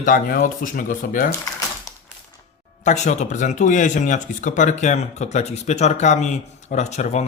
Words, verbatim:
Danie, otwórzmy go sobie. Tak się oto prezentuje, ziemniaczki z koperkiem, kotlecik z pieczarkami oraz czerwona